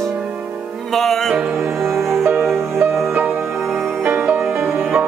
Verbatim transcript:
my